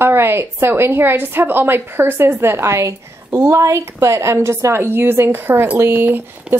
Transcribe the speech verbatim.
Alright, so in here I just have all my purses that I like, but I'm just not using currently. This